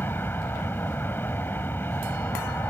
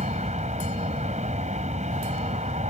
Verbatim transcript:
(no speech)